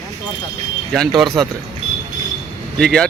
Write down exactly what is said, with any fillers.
ಎಂಟು ವರ್ಷ ಆತ್ರಿ. ಎಂಟು ವರ್ಷ ಆತ್ರಿ. ಈಗ